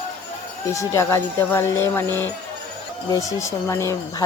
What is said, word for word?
বেশি টাকা দিতে পারলে মানে বেশি মানে